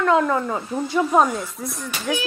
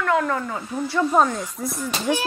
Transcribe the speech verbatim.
No, no, no! Don't jump on this. This is this.